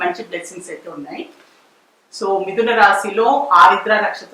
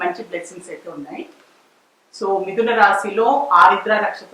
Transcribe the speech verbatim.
మంచి బ్లెస్సింగ్స్ అయితే ఉన్నాయి. సో మిథున రాశిలో ఆరిద్ర నక్షత్రం